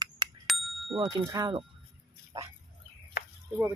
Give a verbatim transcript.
วัวกินข้าวหรอกไปวัว